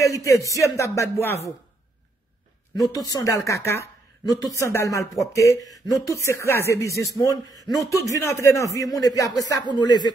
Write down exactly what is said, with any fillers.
vérité, Dieu m'a bat bravo. Nous tous sont dans le caca, nous tous sont dans le malpropreté, nous tous s'écraser business monde, nous tous venons entrer dans la vie monde et puis après ça pour nous lever